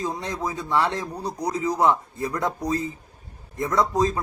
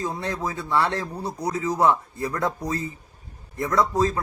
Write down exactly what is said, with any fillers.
ഒന്നേ പോയിന്റ് നാല് മൂന്ന് കോടി രൂപ എവിടെ പോയി എവിടെ പോയി